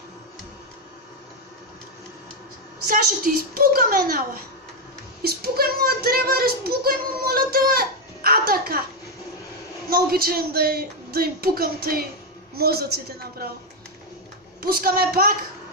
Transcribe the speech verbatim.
Сега ще ти изпукаме една, бе. Изпукай му, бе, Тревър, изпукай му, моля те, бе. А, така. Много обичам да, да им пукам тъй мозъците направо. Пускаме пак.